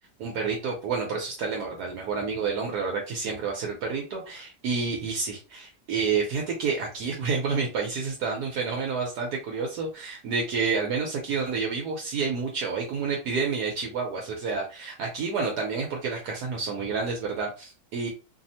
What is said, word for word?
Un perrito, bueno, por eso está el lema, ¿verdad? El mejor amigo del hombre, la verdad que siempre va a ser el perrito. Y, y sí, eh, fíjate que aquí, por ejemplo, en mi país sí se está dando un fenómeno bastante curioso de que al menos aquí donde yo vivo sí hay mucho, hay como una epidemia de chihuahuas. O sea, aquí, bueno, también es porque las casas no son muy grandes, ¿verdad?